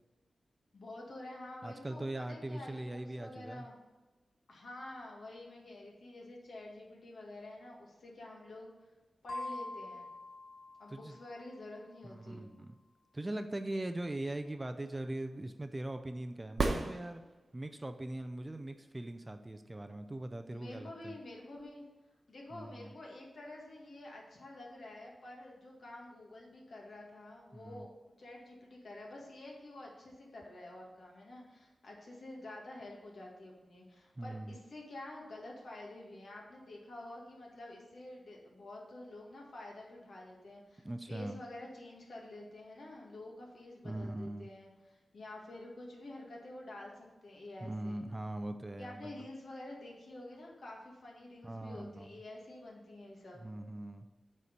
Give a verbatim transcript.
बहुत हो रहा है, हाँ वही आजकल तो, तो ये पता है क्या आर्टिफिशियल है, एआई भी न्यूज़ आ चुका है। वगैरह। हाँ वही मैं कह रही थी, जैसे चैट जीपीटी वगैरह है ना, उससे क्या हम लोग पढ़ लेते हैं, अब तुझे बुक्स वगैरह की जरूरत नहीं होती। हम्म तुझे लगता है कि ये जो एआई की बातें चल रही है इसमें तेरा ओपिनियन क्या है? मुझे तो यार मिक्स्ड ओपिनियन, मुझे तो मिक्स्ड फीलिंग्स आती है इसके बारे में। तू बता, तेरे को क्या मेरे को लगता भी है? मेरे को भी देखो, मेरे हम्म को एक तरह से ये अच्छा लग रहा है, पर जो काम गूगल भी कर रहा था वो हम्म चैट जीपीटी कर रहा है, बस ये है कि वो अच्छे से कर रहा है और काम है ना, अच्छे से ज्यादा हेल्प हो जाती है अपनी। पर हम्म इससे क्या गलत फायदे भी हैं, आपने देखा होगा कि मतलब इससे डि- बहुत लोग ना फायदा भी उठा लेते हैं, अच्छा। फेस वगैरह चेंज कर लेते हैं ना, लोगों का फेस बदल देते हम्म हैं, या फिर कुछ भी हरकतें वो डाल सकते हैं एआई से। हम्म हाँ वो तो है, ये आपने मतलब। रील्स वगैरह देखी होगी ना, काफी फनी रील्स भी हाँ होती हाँ। हैं, एआई से ही बनती हैं ये सब। हम्म हम्म